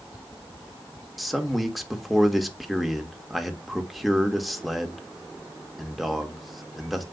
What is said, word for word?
Some weeks before this period I had procured a sled and dogs, and thus